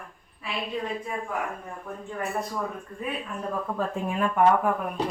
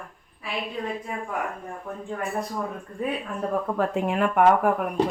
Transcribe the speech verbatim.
Night வச்ச அந்த கொஞ்சம் வெள்ளை சோறு இருக்குது. அந்த பக்கம் பார்த்திங்கன்னா பாவக்காய் குழம்பு